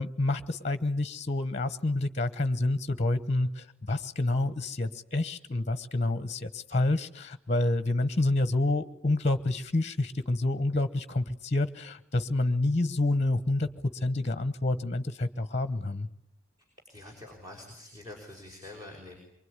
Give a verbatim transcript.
macht es eigentlich so im ersten Blick gar keinen Sinn zu deuten, was genau ist jetzt echt und was genau ist jetzt falsch, weil wir Menschen sind ja so unglaublich vielschichtig und so unglaublich kompliziert, dass man nie so eine hundertprozentige Antwort im Endeffekt auch haben kann. Die hat ja auch meistens jeder für sich selber in dem